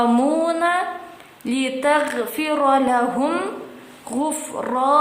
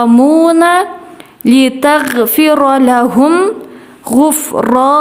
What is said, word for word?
മൂന്ന് ലിതഗ്ഫിറ ലഹും ഗുഫ്റാ